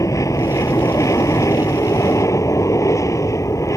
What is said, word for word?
(no speech)